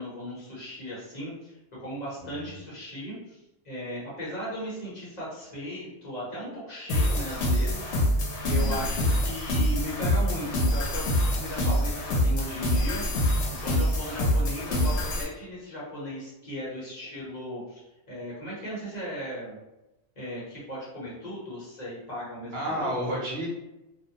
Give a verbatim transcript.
eu vou num sushi assim, eu como bastante sushi, é, apesar de eu me sentir satisfeito, até um pouco cheio, né, às vezes, eu acho que me pega muito. Eu acho que é uma comida favorita que eu tenho hoje em dia. Quando eu vou no japonês, eu gosto até de ir nesse japonês que é do estilo. É, como é que é? Não sei se é, é que pode comer tudo ou se aí paga ao mesmo Ah, o tempo. rodízio.